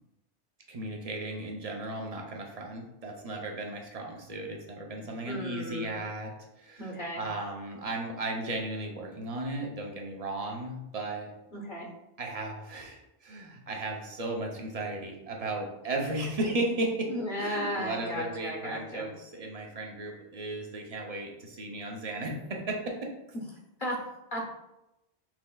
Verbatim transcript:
Communicating in general, I'm not gonna front, that's never been my strong suit, it's never been something I'm easy Mhm. at. M'kay. Um, I'm I'm genuinely working on it, don't get me wrong, but I have I have so much anxiety about everything. One Nah, of the gotcha, recurring gotcha. jokes in my friend group is they can't wait to see me on Xanax.